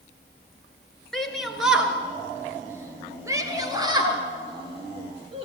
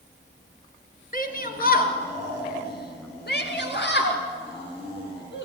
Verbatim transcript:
Leave me alone!